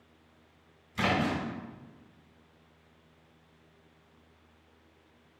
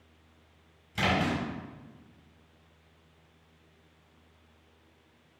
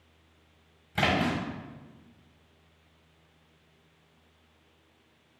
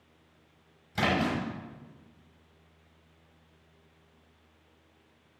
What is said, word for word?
(no speech)